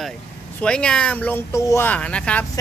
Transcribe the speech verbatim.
สวยงามลงตัวนะครับ